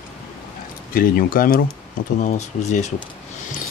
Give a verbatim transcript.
переднюю камеру. Вот она у нас вот здесь вот.